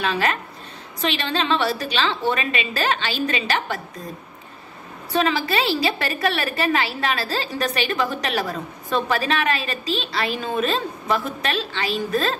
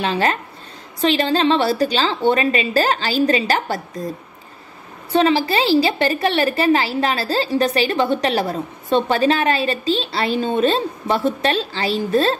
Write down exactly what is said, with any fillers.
So இதை வந்து நம்ம வகுத்துக்கலாம். ஒரு ரெண்டு ஐந்து ரெண்டா பத்து. ஸோ நமக்கு இங்கே பெருக்கல்ல இருக்க இந்த ஐந்தானது இந்த சைடு வகுத்தல்ல வரும். ஸோ பதினாறாயிரத்தி ஐநூறு வகுத்தல் ஐந்து